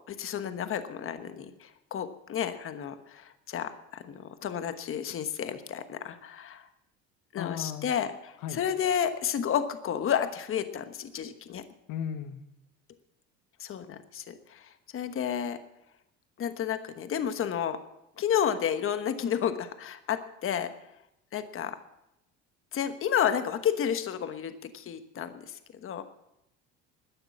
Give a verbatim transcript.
別にそんなに仲良くもないのに、こうね、あの、じゃあ、あの、友達申請みたいなのをしあて、あ、はそい。れですごくこう、うわーって増えたんです、一時期ね。うん。そうなんです。それで、なんとなくね、でもその、機能でいろんな機能があって、なんか、全今はなんか分けてる人とかもいるって聞いたんですけど、